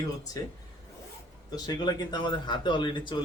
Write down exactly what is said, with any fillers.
হচ্ছে, তো সেগুলো কিন্তু আমাদের হাতে অলরেডি চলে